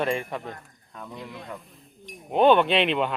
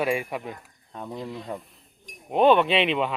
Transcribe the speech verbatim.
อะไรครับเนี่ยหาหมื่นครับโอ้บักใหญ่นี่บ่หา